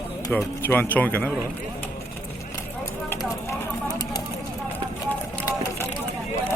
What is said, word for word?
Civan çok ne bro?